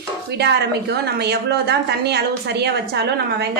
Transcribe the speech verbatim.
விட ஆரம்பிக்கும். நம்ம எவ்வளோ தான் தண்ணி அளவு சரியாக வச்சாலும் நம்ம வெங்காயம்